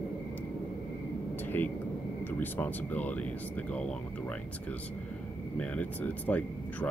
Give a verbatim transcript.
take the responsibilities that go along with the rights, because man, it's it's like driving